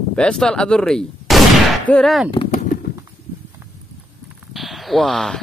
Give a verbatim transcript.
Pistol Adurri. Keren. Wah.